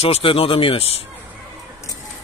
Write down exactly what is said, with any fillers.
Что ж ты, ну, Доминыч?